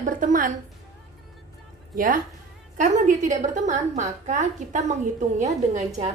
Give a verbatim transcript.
berteman. Ya, karena dia tidak berteman, maka kita menghitungnya dengan cara